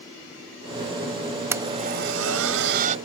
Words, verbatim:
(no speech)